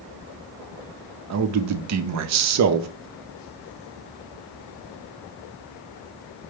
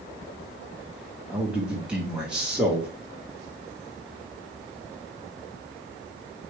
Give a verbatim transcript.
I'll dig the deep myself.